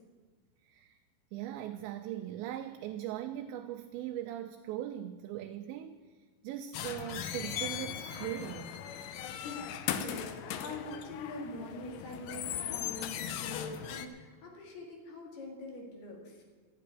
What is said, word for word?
Yeah, exactly. Like enjoying a cup of tea without scrolling through anything, just uh, sipping it slowly. Exactly. Or watching the morning sunrise falling into the ocean, appreciating how gentle it looks.